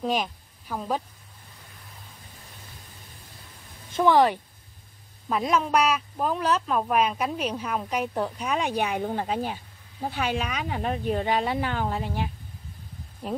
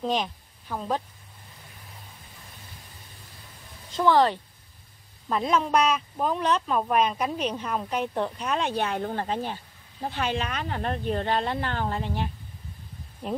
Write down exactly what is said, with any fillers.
nghe hồng bích. Số mười, mảnh lông ba, bốn lớp màu vàng, cánh viền hồng, cây tựa khá là dài luôn nè cả nhà. Nó thay lá nè, nó vừa ra lá non lại nè nha.